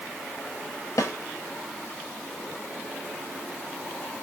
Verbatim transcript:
(no speech)